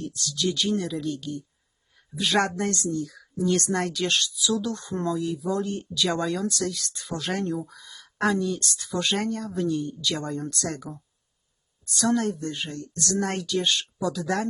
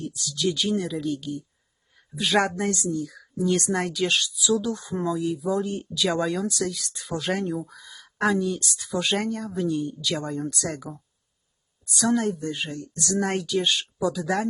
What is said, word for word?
z dziedziny religii. W żadnej z nich nie znajdziesz cudów mojej woli działającej w stworzeniu, ani stworzenia w niej działającego. Co najwyżej znajdziesz poddanie